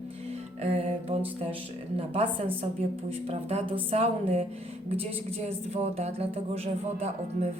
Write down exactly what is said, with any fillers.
bądź też na basen sobie pójść, prawda, do sauny, gdzieś, gdzie jest woda, dlatego że woda obmywa.